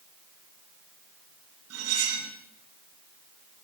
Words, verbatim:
(no speech)